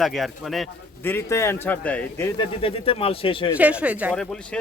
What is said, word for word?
লাগে আর মানে দেরিতে অ্যানসার দেয়, দেরিতে দিতে দিতে মাল শেষ হয়ে যায়, পরে বলি